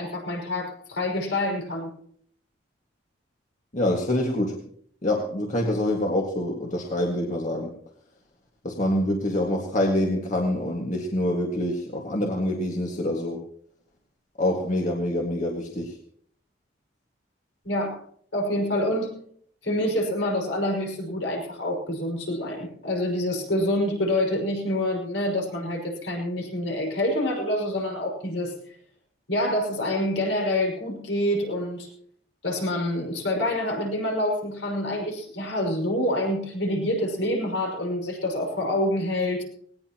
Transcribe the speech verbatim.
einfach meinen Tag frei gestalten kann. Ja, das finde ich gut. Ja, so kann ich das auf jeden Fall auch so unterschreiben, würde ich mal sagen. Dass man wirklich auch mal frei leben kann und nicht nur wirklich auf andere angewiesen ist oder so. Auch mega, mega, mega wichtig. Ja, auf jeden Fall. Und für mich ist immer das allerhöchste Gut, einfach auch gesund zu sein. Also dieses gesund bedeutet nicht nur, ne, dass man halt jetzt keine, nicht eine Erkältung hat oder so, sondern auch dieses, ja, dass es einem generell gut geht und dass man zwei Beine hat, mit denen man laufen kann und eigentlich ja so ein privilegiertes Leben hat und sich das auch vor Augen hält.